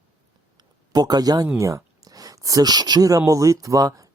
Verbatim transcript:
Покаяння – це щира молитва